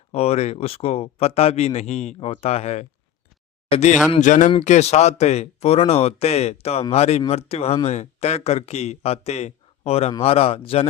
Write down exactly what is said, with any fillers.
और उसको पता भी नहीं होता है। यदि हम जन्म के साथ पूर्ण होते तो हमारी मृत्यु हम तय करके आते और हमारा जन्म